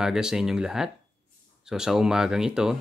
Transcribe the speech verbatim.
Umaga sa inyong lahat. So sa umagang ito,